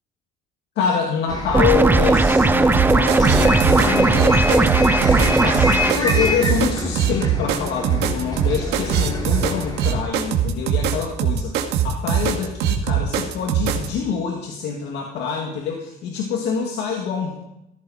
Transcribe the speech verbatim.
Cara do Natal. Pra falar do Nordeste, porque assim, eu não amo praia, entendeu? E aquela coisa, a praia daqui, cara, você pode ir de noite sendo na praia, entendeu? E tipo, você não sai igual um